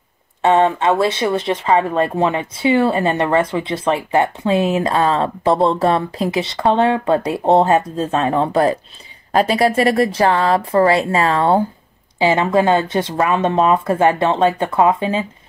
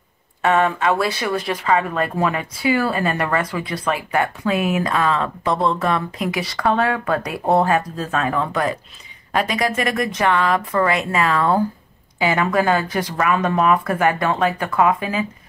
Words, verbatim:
Um, I wish it was just probably like one or two, and then the rest were just like that plain uh, bubblegum pinkish color, but they all have the design on. But I think I did a good job for right now, and I'm going to just round them off because I don't like the cough in it.